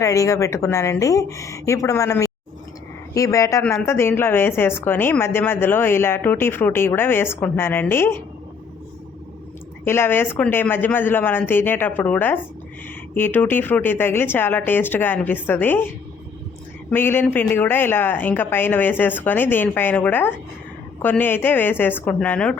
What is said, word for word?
రెడీగా పెట్టుకున్నానండి. ఇప్పుడు మనం ఈ బ్యాటర్ని అంతా దీంట్లో వేసేసుకొని మధ్య మధ్యలో ఇలా టూటీ ఫ్రూటీ కూడా వేసుకుంటున్నానండి. ఇలా వేసుకుంటే మధ్య మధ్యలో మనం తినేటప్పుడు కూడా ఈ టూటీ ఫ్రూటీ తగిలి చాలా టేస్ట్గా అనిపిస్తుంది. మిగిలిన పిండి కూడా ఇలా ఇంకా పైన వేసేసుకొని దీనిపైన కూడా కొన్ని అయితే వేసేసుకుంటున్నాను.